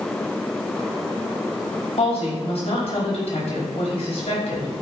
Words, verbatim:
Halsey must not tell the detective what he suspected